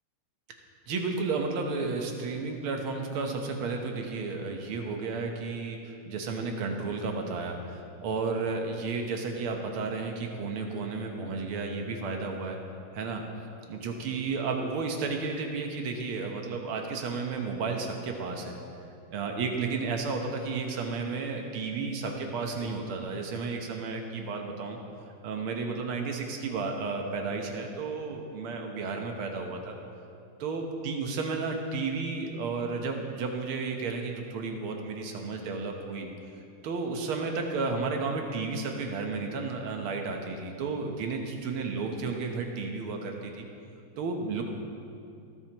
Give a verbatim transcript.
जी, बिल्कुल अ, मतलब अ, streaming platforms का सबसे पहले तो देखिए अ, ये हो गया है कि जैसा मैंने कंट्रोल का बताया और ये जैसा कि आप बता रहे हैं कि कोने-कोने में पहुँच गया, ये भी फ़ायदा हुआ है, है ना? जो कि अब वो इस तरीके से भी है कि देखिए अ, मतलब आज के समय में मोबाइल सबके पास है। अ, एक लेकिन ऐसा होता था कि एक समय में टीवी सबके पास नहीं होता था। जैसे मैं एक समय की बात बताऊँ अ, मेरी मतलब नाइंटी सिक्स की बा अ, पैदाइश है, तो मैं बिहार में पैदा हुआ था। तो टी उस समय ना टीवी और जब जब मुझे ये कह लें कि जब थोड़ी बहुत मेरी समझ डेवलप हुई, तो उस समय तक अ, हमारे गाँव में टीवी सबके घर में नहीं था, न अ, लाइट आती थी। तो गिने-चुने लोग थे, उनके घर टीवी हुआ करती थी। तो वो लो